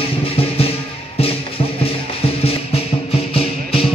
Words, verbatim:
(no speech)